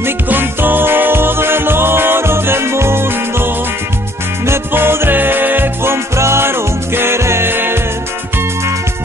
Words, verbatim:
ni con todo el oro del mundo me podré comprar un querer.